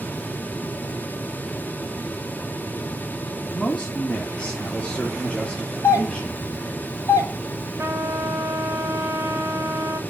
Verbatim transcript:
Most myths have a certain justification.